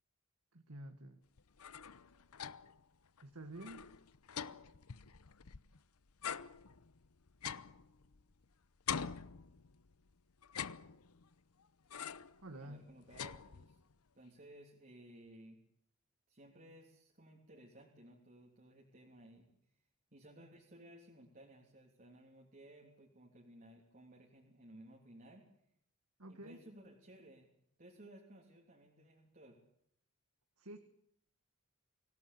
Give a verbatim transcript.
Quédate. ¿Estás bien? Hola. Como tal. Entonces, eh, siempre es como interesante, ¿no? Todo, todo ese tema y, y son dos historias simultáneas, o sea, están al mismo tiempo y como que al final convergen en un mismo final. Y pues es súper chévere. Entonces, ¿tú has conocido también de ese autor? Sí,